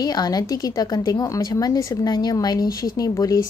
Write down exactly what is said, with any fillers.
Uh, nanti kita akan tengok macam mana sebenarnya myelin sheath ni boleh